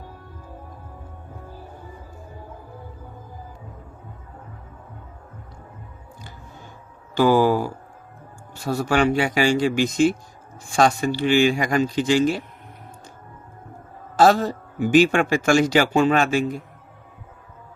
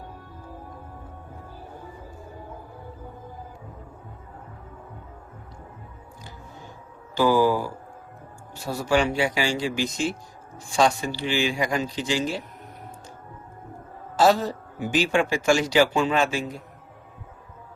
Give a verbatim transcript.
तो सबसे पहले हम क्या करेंगे, बीसी सात सेंटीमीटर रेखाखंड खींचेंगे। अब बी पर पैंतालीस डिग्री कोण बना देंगे।